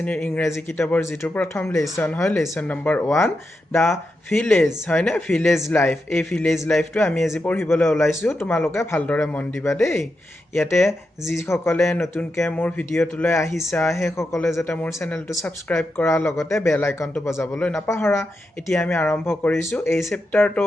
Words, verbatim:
শ্ৰেণীৰ ইংৰাজী কিতাপৰ যেটো প্ৰথম লেসন হয় লেসন নম্বৰ one দা ভিলেজ হয়নে ভিলেজ লাইফ এই ভিলেজ লাইফটো আমি আজি পঢ়িবলৈ ওলাইছো তোমালোকে ভালদৰে মন দিবা দেই ইয়াতে যি সকলে নতুনকে মোৰ ভিডিওটোলৈ আহিছা হে সকলে যাতে মোৰ চেনেলটো সাবস্ক্ৰাইব কৰা লগতে বেল আইকনটো বজাবলৈ নাপাহৰা এতিয়া আমি আৰম্ভ কৰিছো এই চেপ্টাৰটো